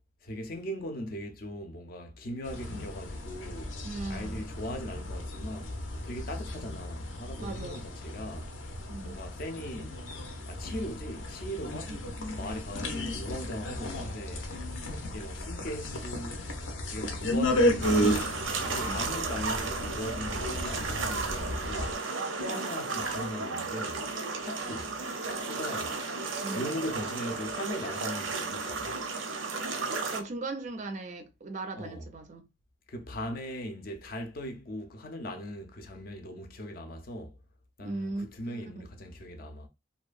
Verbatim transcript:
되게 생긴 거는 되게 좀 뭔가 기묘하게 생겨가지고 음. 아이들이 좋아하진 않을 것 같지만 되게 따뜻하잖아. 할아버지 표정 자체가 음. 뭔가 팬이 아 치히로지? 치히로가 마을에 가가지고 우왕좌왕 하고 있는데 이게 막 숨게 해주고 옛날에 그 아무것도 아닌데 좋아하는 거 그런 거 이런 거 관심이라도 상당히 많다는 중간중간에 날아다녔지. 어. 맞아. 그 밤에 이제 달 떠있고 그 하늘 나는 그 장면이 너무 기억에 남아서 나는 음. 그 두 명의 인물이 가장 기억에 남아.